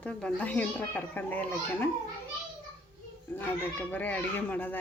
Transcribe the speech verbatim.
ಬಂದಾಗಿಂದ ಕರ್ಕೊಂಡೇ ಇಲ್ಲಕ್ಕೆನ ಅದಕ್ಕೆ ಬರೀ ಅಡುಗೆ ಮಾಡೋದು